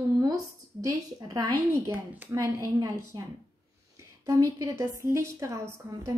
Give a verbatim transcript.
Du musst dich reinigen, mein Engelchen, damit wieder das Licht rauskommt,